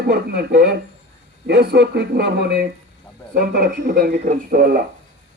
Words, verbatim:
పడుతుందంటే యేసు క్రీస్తు ప్రభువుని సొంత రక్షకుడిగా అంగీకరించడం వల్ల.